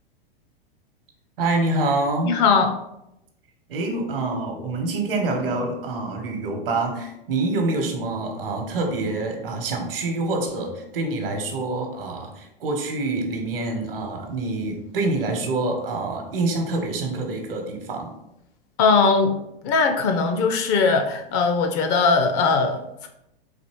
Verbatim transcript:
嗨，你你好。好。诶，呃，我们今天聊聊呃旅游吧。你有没有什么呃特别啊、呃想去，又或者对你来说，呃，过去里面呃，你对你来说呃印象特别深刻的一个地方？嗯，那可能就是呃，我觉得呃。